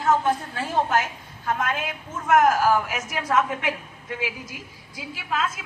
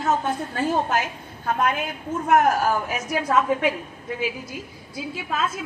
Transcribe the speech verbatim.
उपस्थित नहीं हो पाए हमारे पूर्व एसडीएम साहब विपिन त्रिवेदी जी, जिनके पास ये